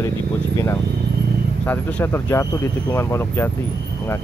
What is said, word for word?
dari Dipo Cipinang. Saat itu saya terjatuh di tikungan Pondok Jati.